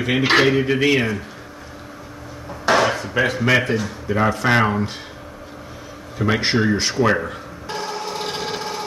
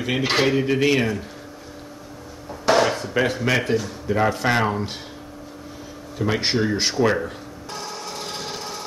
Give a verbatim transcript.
We've indicated it in. That's the best method that I've found to make sure you're square.